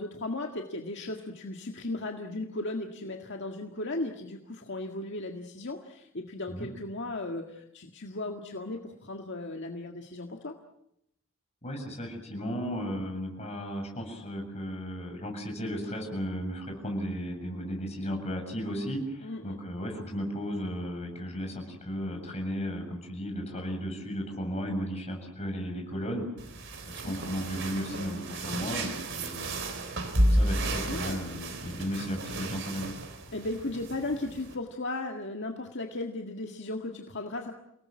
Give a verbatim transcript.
trois mois, peut-être qu'il y a des choses que tu supprimeras d'une colonne et que tu mettras dans une colonne et qui du coup feront évoluer la décision. Et puis dans quelques mois, euh, tu, tu vois où tu en es pour prendre euh, la meilleure décision pour toi. Oui, c'est ça, effectivement. Euh, ne pas, je pense que l'anxiété et le stress me, me feraient prendre des, des, des décisions un peu hâtives aussi. Mmh. Donc, euh, ouais, il faut que je me pose euh, et que je laisse un petit peu euh, traîner, euh, comme tu dis, de travailler dessus de trois mois et modifier un petit peu les, les colonnes. Parce qu'on commence de venir aussi dans les trois mois. Ça va être très bien. Et puis, mais c'est un petit peu de temps quand même. Eh bien, écoute, j'ai pas d'inquiétude pour toi. Euh, n'importe laquelle des, des décisions que tu prendras, ça